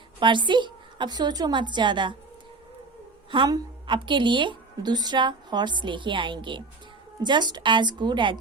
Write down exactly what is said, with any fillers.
पारसी, अब सोचो मत ज्यादा, हम आपके लिए दूसरा हॉर्स लेके आएंगे, जस्ट एज गुड एज